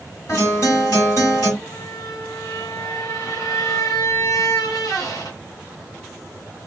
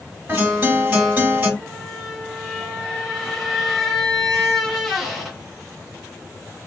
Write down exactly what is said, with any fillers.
(no speech)